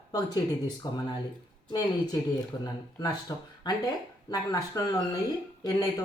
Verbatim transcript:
ఒక చీటీ తీసుకోమనాలి. నేను ఈ చీటీ వేసుకున్నాను, నష్టం అంటే నాకు నష్టంలో ఉన్నాయి ఎన్నైతే